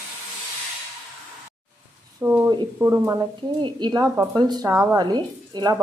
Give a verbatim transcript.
So ఇప్పుడు మనకి ఇలా బబుల్స్ రావాలి. ఇలా